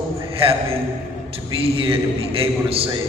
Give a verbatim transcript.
Happy to be here and be able to say